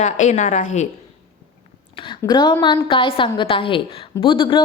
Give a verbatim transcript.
येणार आहे. ग्रहमान काय सांगत आहे? बुध ग्रह